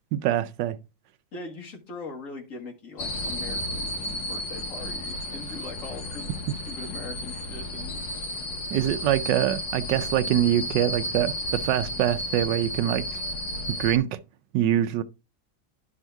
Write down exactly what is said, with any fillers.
Birthday. Yeah, you should throw a really gimmicky, like, American birthday party and do, like, all the stupid American traditions. Is it like, a, I guess, like in the U K, like the, the first birthday where you can, like, drink, usually?